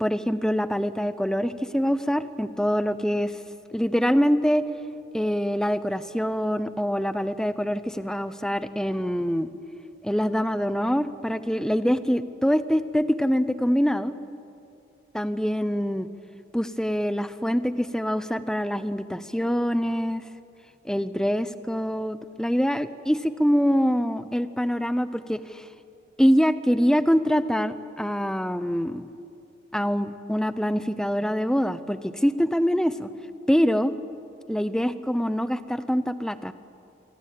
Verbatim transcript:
por ejemplo, la paleta de colores que se va a usar en todo lo que es literalmente eh, la decoración o la paleta de colores que se va a usar en, en las damas de honor, para que la idea es que todo esté estéticamente combinado. También puse la fuente que se va a usar para las invitaciones, el dress code. La idea, hice como el panorama porque ella quería contratar a... a un, una planificadora de bodas, porque existe también eso, pero la idea es como no gastar tanta plata.